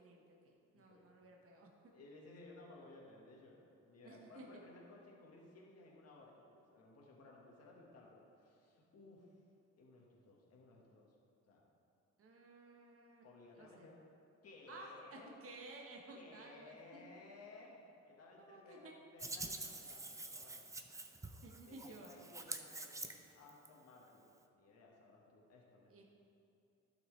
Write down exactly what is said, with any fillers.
Sí, no, no lo hubiera pegado. En ese sentido tampoco voy a hacer, de hecho. Ni a comprar por el primer coche, comer siempre hay una hora. A lo mejor se fuera a pensar aceptarlo. Uff, es uno de estos dos, es uno de estos dos. O sea, mm, obligatoriamente. No sé. ¿Qué? Ah, ¿qué? ¿Qué? Estaba el tren de Sí, yo. Aston Martin. Ni idea, sabrás tú. Esto.